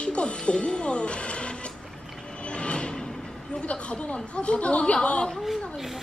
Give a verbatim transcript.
피가 너무 많아. 여기다 가둬놨는데 여기 안에 황리사가 있나?